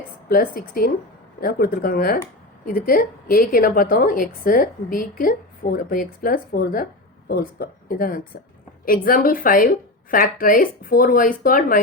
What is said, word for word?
X plus sixteen இதான் கொடுத்துருக்காங்க. இதுக்கு ஏக்கு என்ன பார்த்தோம், எக்ஸு, பிக்கு ஃபோர். அப்போ X plus four the whole square. இதுதான் answer. Example five, factorise four Y square